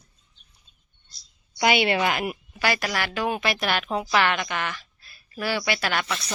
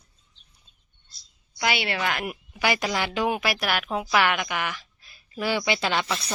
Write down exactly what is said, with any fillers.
ไปแบบว่าไปตลาดดงไปตลาดของป่าแล้วก็เลยไปตลาดปัก